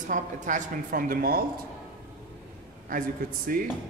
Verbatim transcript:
top attachment from the mold, as you could see.